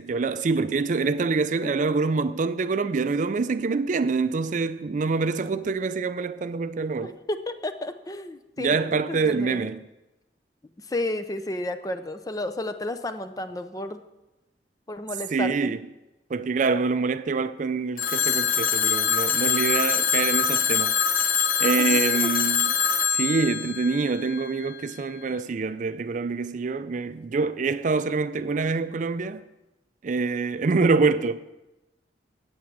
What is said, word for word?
He hablado- sí, porque de hecho en esta aplicación he hablado con un montón de colombianos y todos me dicen que me entienden, entonces no me parece justo que me sigan molestando porque hablo mal. Ya es Sí, parte del entendemos. meme. Sí, sí, sí, de acuerdo. Solo, solo te la están montando por, por molestarte. Sí, porque claro, uno lo molesta igual con el café con queso, pero no, no es la idea caer en esos temas. Eh, sí, entretenido. Tengo amigos que son, bueno, sí, de, de Colombia, qué sé yo. Me- yo he estado solamente una vez en Colombia, eh, en un aeropuerto.